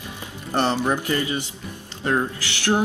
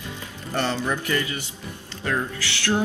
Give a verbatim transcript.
um, rib cages. They're extremely